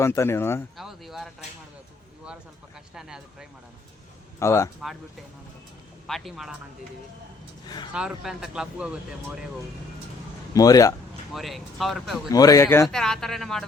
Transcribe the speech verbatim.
ಅಂತ ನೀವು? ಹೌದು, ಈ ವಾರ ಟ್ರೈ ಮಾಡಬೇಕು. ಈ ವಾರ ಸ್ವಲ್ಪ ಕಷ್ಟನೇ, ಅದು ಟ್ರೈ ಮಾಡೋಣ. ಹೌದಾ? ಮಾಡಿಬಿಟ್ಟು ಏನಂತ ಪಾರ್ಟಿ ಮಾಡೋಣ ಅಂತಿದ್ದೀವಿ. ಸಾವಿರ ರೂಪಾಯಿ ಅಂತ ಕ್ಲಬ್ಗೆ ಹೋಗುತ್ತೆ, ಮೌರ್ಯಗೆ ಹೋಗುತ್ತೆ. ಮೌರ್ಯ ಮೌರ್ಯ ಸಾವಿರ ರೂಪಾಯಿ ಹೋಗುತ್ತೆ. ಮೌರ್ಯ ಯಾಕೆ ಆ ಥರನೇ ಮಾಡಬೇಕು.